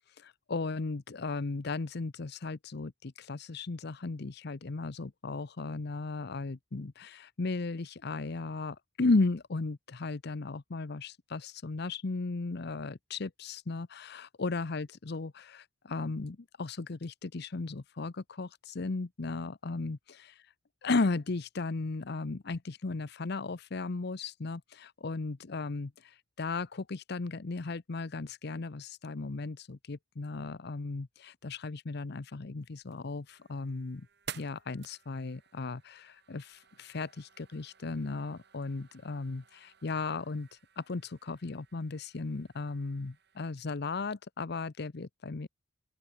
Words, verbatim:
Und, ähm, dann sind das halt so die klassischen Sachen, die ich halt immer so brauche, ne? Halt M Milch, Eier und halt dann auch mal was was zum Naschen, äh, Chips, ne? Oder halt so ähm, auch so Gerichte, die schon so vorgekocht sind, ne? Ähm, die ich dann, ähm, eigentlich nur in der Pfanne aufwärmen muss, ne? Und, ähm, da gucke ich dann ge ne, halt mal ganz gerne, was es da im Moment so gibt, ne? Ähm, da schreibe ich mir dann einfach irgendwie so auf, ähm, hier ein, zwei, äh, F Fertiggerichte, ne? Und, ähm, ja, und ab und zu kaufe ich auch mal 'n bisschen, ähm, äh, Salat, aber der wird bei mi